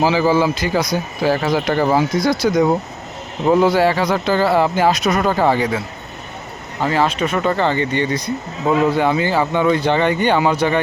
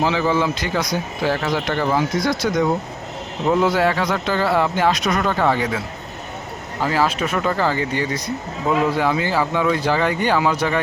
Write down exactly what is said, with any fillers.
মনে করলাম ঠিক আছে, তো এক হাজার টাকা ভাঙতি যাচ্ছে দেবো। বললো যে এক হাজার টাকা আপনি আটশোশো টাকা আগে দেন। আমি আটশোশো টাকা আগে দিয়ে দিছি। বললো যে আমি আপনার ওই জায়গায় গিয়ে আমার জায়গায়